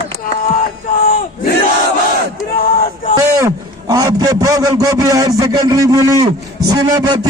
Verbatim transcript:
आपके पोगल को भी हायर सेकेंडरी मिली, सेनापति